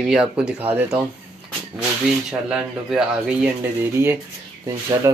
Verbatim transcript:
भी आपको दिखा देता हूँ। वो भी इंशाल्लाह अंडों पे आ गई है, अंडे दे रही है। तो इंशाल्लाह